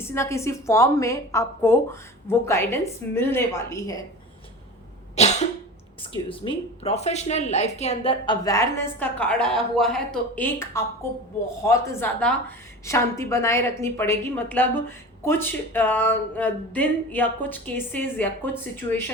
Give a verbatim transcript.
किसी ना किसी फॉर्म में आपको वो गाइडेंस मिलने वाली है। Excuse me. प्रोफेशनल लाइफ के अंदर अवेयरनेस का कार्ड आया हुआ है, तो एक आपको बहुत ज़्यादा शांति बनाए रखनी पड़ेगी। मतलब कुछ दिन या कुछ केसेस या कुछ सिचुएशन